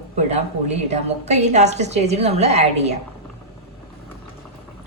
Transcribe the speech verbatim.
ഉപ്പിടാം, പുളി ഇടാം, ഒക്കെ ഈ ലാസ്റ്റ് സ്റ്റേജിൽ നമ്മൾ ആഡ് ചെയ്യാം.